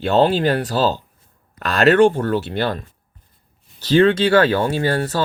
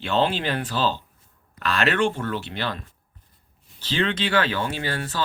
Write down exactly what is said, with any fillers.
영이면서 아래로 볼록이면 기울기가 영이면서